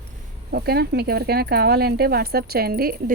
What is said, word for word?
ఓకేనా. మీకు ఎవరికైనా కావాలంటే వాట్సాప్ చేయండి.